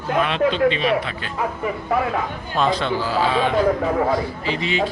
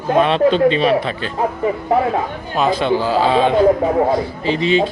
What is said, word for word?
মারাত্মক ডিমান্ড থাকে মাশাআল্লাহ। আর এইদিকে